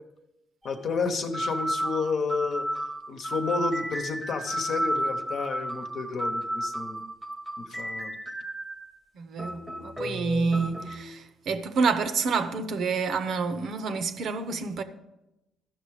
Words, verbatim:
attraverso diciamo, il, suo, il suo modo di presentarsi serio, in realtà è molto ironico. Questo mi fa... È vero, ma poi è proprio una persona appunto che a me, non so, mi ispira proprio simpatia.